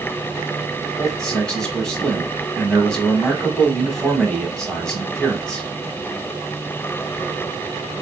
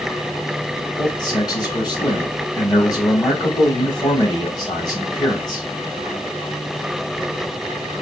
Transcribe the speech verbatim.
Both sexes were slim, and there was a remarkable uniformity of size and appearance.